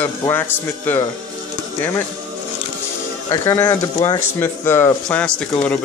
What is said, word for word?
The blacksmith the damn it I kind of had to blacksmith the plastic a little bit.